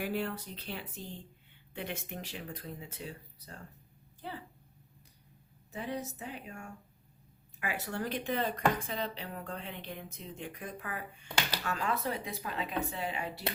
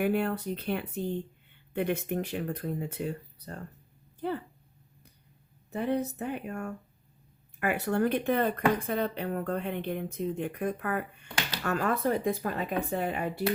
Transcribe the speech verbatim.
nails, you can't see the distinction between the two. So yeah, that is that, y'all. All right, so let me get the acrylic set up and we'll go ahead and get into the acrylic part. Um, also at this point, like I said, I do